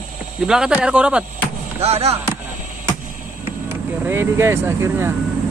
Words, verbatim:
Di belakang tadi air kau dapat? Enggak ada. Oke, ready guys akhirnya.